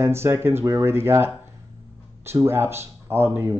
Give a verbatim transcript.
ten seconds, we already got two apps on the unit.